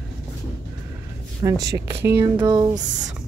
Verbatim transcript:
Bunch of candles.